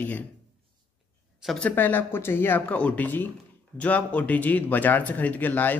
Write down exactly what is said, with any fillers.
है। सबसे पहले आपको चाहिए आपका ओ टी जी, जो आप ओ टी जी बाज़ार से ख़रीद के लाए